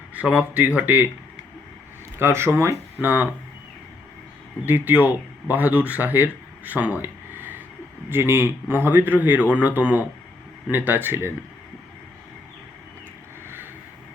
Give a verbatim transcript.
সমাপ্তি ঘটে কার সময়? না দ্বিতীয় বাহাদুর শাহের সময়, যিনি মহাবিদ্রোহের অন্যতম নেতা ছিলেন।